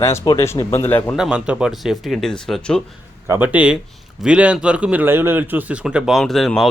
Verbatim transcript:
Transportation ఇబ్బంది లేకుండా మనతో పాటు సేఫ్టీగా ఇంటికి తీసుకెళ్ళచ్చు. కాబట్టి వీలైనంత వరకు మీరు లైవ్లో వెళ్ళి చూసి తీసుకుంటే బాగుంటుందని మా